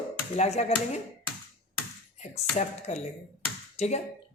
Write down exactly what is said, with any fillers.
फिलहाल क्या कर लेंगे, एक्सेप्ट कर लेंगे। ठीक है।